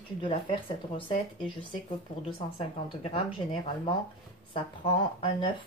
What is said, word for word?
de la faire cette recette et je sais que pour deux cent cinquante grammes généralement ça prend un œuf